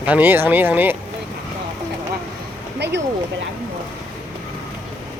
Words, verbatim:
ทางนี้ทางนี้ทางนี้ไม่อยู่ไปร้านหมู